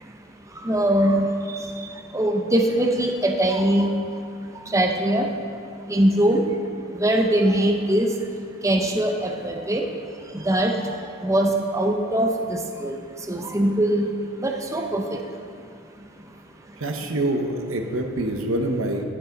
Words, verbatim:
Uh, oh, definitely a tiny trattoria in Rome where they made this cashew e pepe that was out of this world. So simple but so perfect. Cashew e pepe is one of my